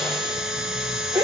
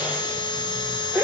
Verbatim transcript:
(no speech)